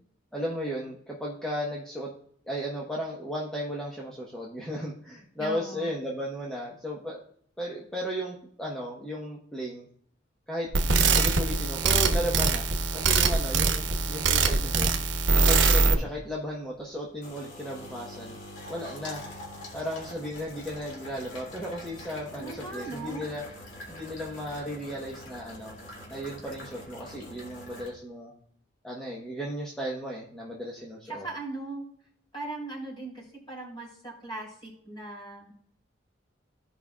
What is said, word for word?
Alam mo yun, kapagka nagsuot ay ano parang one time mo lang siya masusuot gano'n. Tapos Oo. ayun laban mo na. So pa pero pero yung ano, yung plain kahit ulit-ulitin mo pero lalaban na. Kasi yung ano, yung yung A thirty-two kapag sinuot mo siya kahit labhan mo tapos suotin mo ulit kinabukasan, wala na. Parang sasabihin nila hindi ka na naglalaba pero kasi sa ano, sa plain hindi nila hindi nila mare-realize na ano, na yun pa rin suot mo kasi yun yung madalas mo ano, eh, ganun yung style mo, eh, na madalas Tsaka sinusuot. ano, parang ano din kasi parang mas sa classic na